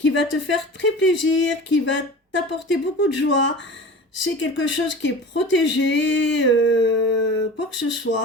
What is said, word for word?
qui va te faire très plaisir, qui va t'apporter beaucoup de joie. C'est quelque chose qui est protégé, euh, quoi que ce soit.